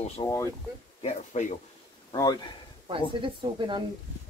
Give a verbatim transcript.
So I get a feel. Right. Right, so this has all been un